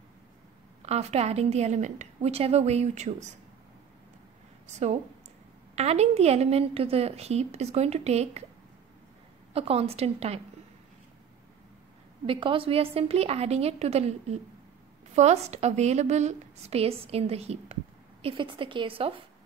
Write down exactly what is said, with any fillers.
after adding the element, whichever way you choose. So adding the element to the heap is going to take a constant time, because we are simply adding it to the first available space in the heap. If it's the case of